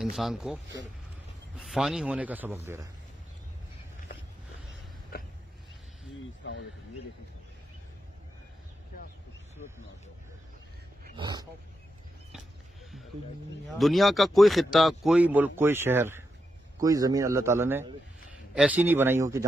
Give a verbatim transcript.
इंसान को फानी होने का सबक दे रहा है। दुनिया का कोई खित्ता, कोई मुल्क, कोई शहर, कोई जमीन अल्लाह ताला ने ऐसी नहीं बनाई हो कि